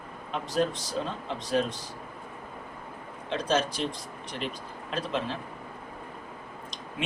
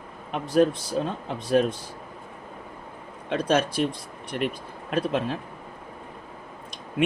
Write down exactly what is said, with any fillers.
Absorbs absorbs, அடுத்து அர்ச்சீவ்ஸ் ஷெரீப்ஸ். அடுத்து பாருங்கள்,